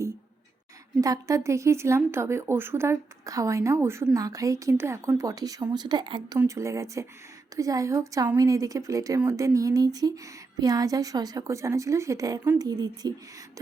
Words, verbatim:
Doctor দেখিয়েছিলাম, তবে ওষুধ আর খাওয়াই না। ওষুধ না খাইয়ে কিন্তু এখন পটির সমস্যাটা একদম চলে গেছে। তো যাই হোক, চাউমিন এদিকে প্লেটের মধ্যে নিয়ে নিয়েছি, পেঁয়াজ আর শসা কোচানো ছিল সেটা এখন দিয়ে দিচ্ছি। তো